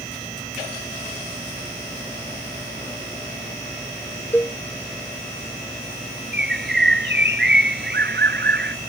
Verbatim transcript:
(no speech)